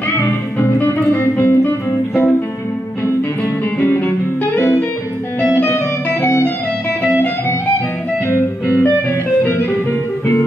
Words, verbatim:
(no speech)